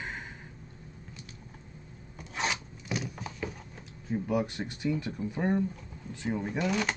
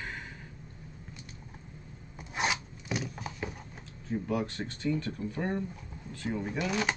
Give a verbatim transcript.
Two box sixteen to confirm. Let's see what we got.